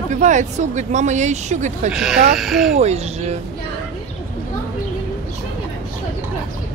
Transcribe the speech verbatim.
Убивает сок, говорит, мама, я еще, говорит, хочу такой же.